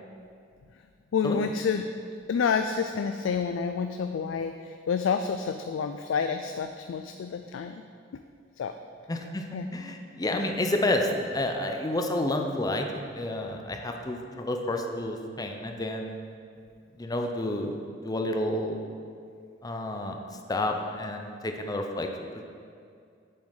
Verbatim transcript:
When we went to, no, I was just gonna say when I went to Hawaii, it was also such a long flight. I slept most of the time. So, yeah. Yeah, I mean, it's the best. Uh, it was a long flight. Uh, I have to travel first to Spain and then, you know, do do a little uh, stop and take another flight to